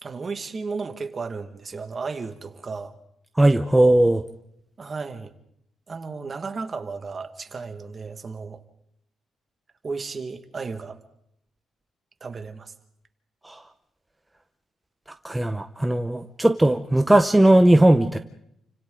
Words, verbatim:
あの、美味しいものも結構あるんですよ。あの、鮎とか、はい、ほはい。あの、長良川が近いので、その、美味しい鮎が食べれます。う。高山。あの、ちょっと昔の日本みたい。